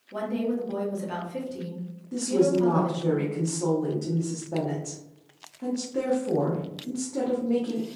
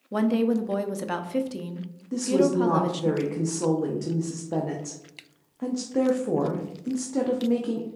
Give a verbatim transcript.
One day when the boy was about fifteen, this was not very consoling to Missus Bennet, and therefore, instead of making